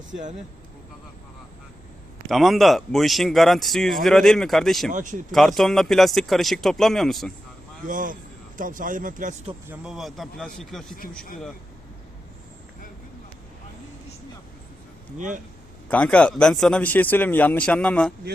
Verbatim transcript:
Nasıl yani? Tamam da bu işin garantisi yüz lira abi, değil mi kardeşim? Bak şimdi, plastik... Kartonla plastik karışık toplamıyor musun? Yok. Tamam sadece ben plastik toplayacağım baba. Tam plastik kilosu iki buçuk lira. Niye? Kanka ben sana bir şey söyleyeyim mi? Yanlış anlama. Niye?